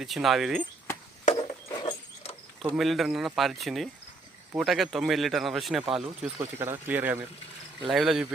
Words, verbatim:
ఇచ్చింది ఆవిరి తొమ్మిది లీటర్ల పాలు ఇచ్చింది. పూటకే తొమ్మిది లీటర్ల వచ్చినాయి పాలు. చూసుకోవచ్చు ఇక్కడ క్లియర్గా మీరు లైవ్లో చూపి